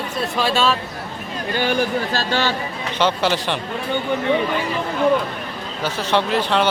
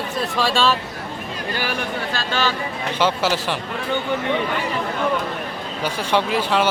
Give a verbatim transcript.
ছয় দাঁত, এটা হলো চার দাঁত, সব কালেকশন সবগুলি সাড়ে